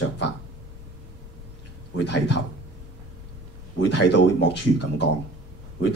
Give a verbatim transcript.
着法，會睇頭，會睇到莫處咁講，會